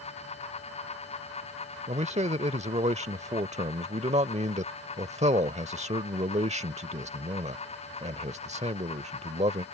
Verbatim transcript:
When we say that it is a relation of four terms, we do not mean that Othello has a certain relation to Desdemona and has the same relation to loving